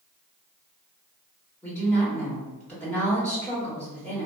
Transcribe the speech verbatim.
We do not know, but the knowledge struggles within us.